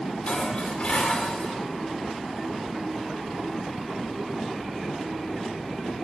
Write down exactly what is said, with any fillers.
(no speech)